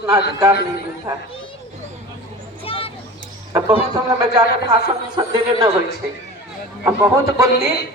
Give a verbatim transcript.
अधिकार नहीं मिलता है। बहुत हमें जाके भाषण देने न हो, बहुत बोलली